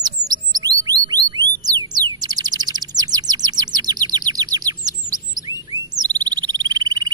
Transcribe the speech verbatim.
(no speech)